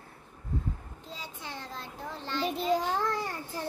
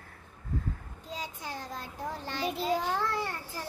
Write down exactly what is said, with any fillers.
अच्छा लगा तो लाइक वीडियो अच्छा